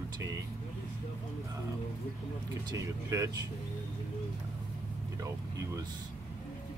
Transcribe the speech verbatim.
routine. Um, continue to pitch. You know, he was